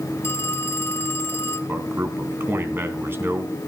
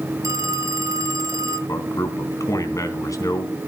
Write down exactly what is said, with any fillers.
About a group of twenty men. There was no